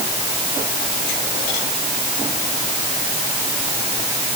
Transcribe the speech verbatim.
(no speech)